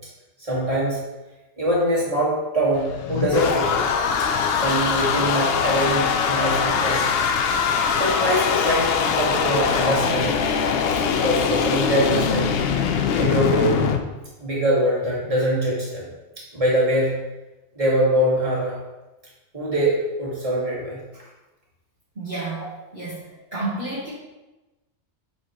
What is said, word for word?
Sometimes, even in a small town who doesn't fit it, some people might arrive in because some tries to find people who understand because social media gives them a door to bigger world that doesn't judge them by the way they were born or who they would surrounded by. Yeah, yes, completely